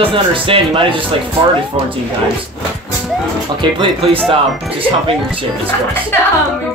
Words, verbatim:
Doesn't understand, you might have just like farted fourteen times. Okay, please, please stop. Just humping your shit. It's gross.